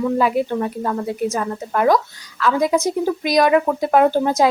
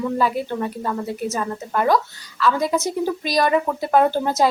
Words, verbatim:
কেমন লাগে তোমরা কিন্তু আমাদেরকে জানাতে পারো। আমাদের কাছে কিন্তু প্রি অর্ডার করতে পারো তোমরা চাই